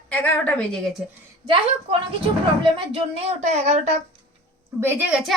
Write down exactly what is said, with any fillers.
এগারোটা বেজে গেছে। যাই হোক, কোনো কিছু প্রবলেমের জন্যে ওটা এগারোটা বেজে গেছে।